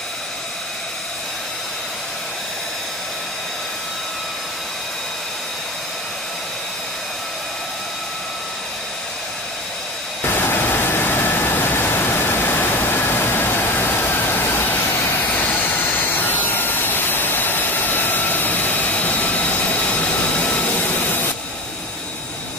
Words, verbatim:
(no speech)